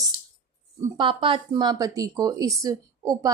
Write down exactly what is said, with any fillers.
पापात्मा पति को इस उपाय